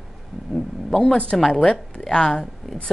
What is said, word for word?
almost to my lip. Uh, so